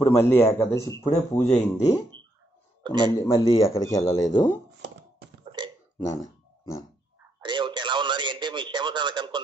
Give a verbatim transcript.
ఇప్పుడు మళ్ళీ ఏకాదశి ఇప్పుడే పూజ అయింది, మళ్ళీ మళ్ళీ ఎక్కడికి వెళ్ళలేదు నాన్న. నాన్న